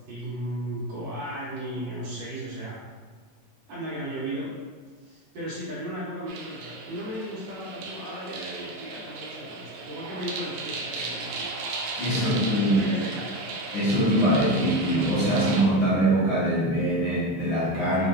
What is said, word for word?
cinco años, seis, o sea, anda que no ha llovido. Pero sí, también una cosa que no me gustaba tanto, ahora ya he explicado cosas. Igual que me digo en Eso iba a decir, o sea, si non dare evocar el bene dell'Arcadio